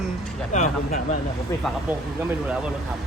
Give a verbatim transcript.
ผมถามว่าผมปิดฝากระโปรงคุณก็ไม่รู้แล้วว่ารถทำ